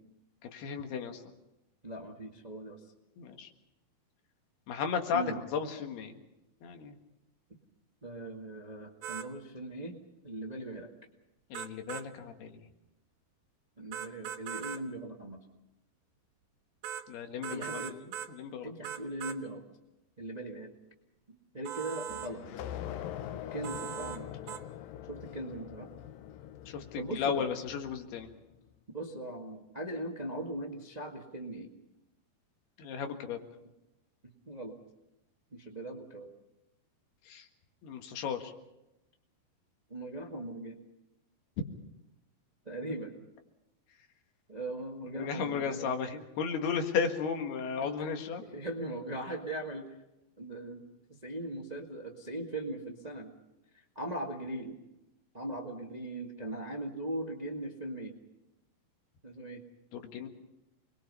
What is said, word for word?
كان في فيلم تاني اصلا. لا مفيش، هو ده بس. ماشي. محمد سعد كان ظابط في فيلم ايه؟ يعني آه، كان ظابط في فيلم ايه؟ اللي بالي بالك. اللي بالك على بالي. اللي اللي يقول الليمبي غلط عامة. لا الليمبي اي مش حد غلط. يقول، الليمبي غلط. اي حد يقول الليمبي غلط. اللي بالي بالك غير كده غلط. كنز صح؟ شفت الكنز انت بقى؟ شفت طب بص الاول بقى، بس ما شفتش الجزء التاني. بص اه عادل امام كان عضو مجلس شعبي في فيلم ايه؟ الارهاب والكباب. غلط. مش الإرهاب والكباب. المستشار. أم جنح ومرجان تقريبا. آه، مرجان نجاح ومرجان ومرجان. الصعباني كل دول شايفهم عضو مجلس الشعب. يا ابني ما هو قاعد بيعمل تسعين مسلسل، تسعين فيلم في السنة. عمرو عبد الجليل. عمرو عبد الجليل كان عامل دور جن في فيلم ايه؟ اسمه ايه؟ دور جن.